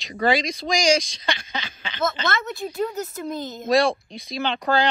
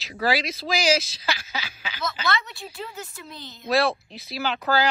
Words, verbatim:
Your greatest wish. Well, why would you do this to me? Well, you see my crown?